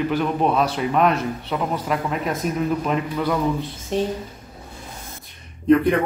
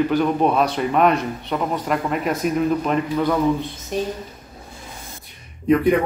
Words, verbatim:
Depois eu vou borrar a sua imagem, só para mostrar como é que é a síndrome do pânico para meus alunos. Sim. E eu queria